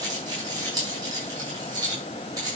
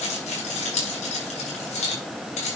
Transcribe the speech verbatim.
(no speech)